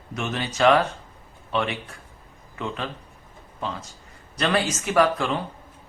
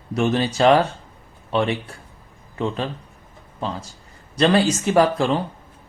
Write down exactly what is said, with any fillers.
दो दूनी चार और एक टोटल पाँच। जब मैं इसकी बात करूं